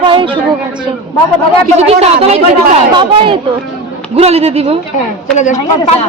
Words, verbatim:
বাবাই শুভ কাছে বাবা দাদা কিছু কি দাদা বাবাই তো গুড়ালিতে দিব হ্যাঁ চলে যাস